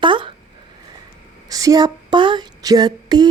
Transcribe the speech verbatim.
Siapa jati